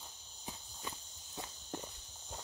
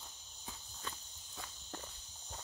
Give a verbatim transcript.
(no speech)